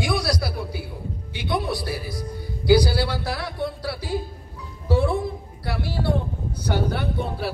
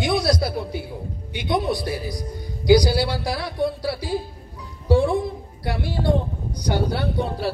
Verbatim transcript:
Dios está contigo y con ustedes, que se levantará contra ti, por un camino saldrán contra ti.